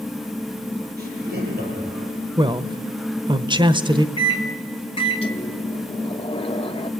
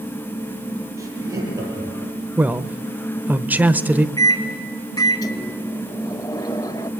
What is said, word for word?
well, of chastity.